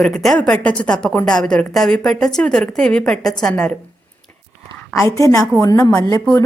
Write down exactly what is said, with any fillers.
దొరికితే అవి పెట్టచ్చు, తప్పకుండా అవి దొరికితే అవి పెట్టచ్చు, ఇవి దొరికితే ఇవి పెట్టచ్చు అన్నారు. అయితే నాకు ఉన్న మల్లెపూలు